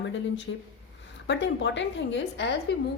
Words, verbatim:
middle in shape. But the important thing is, as we move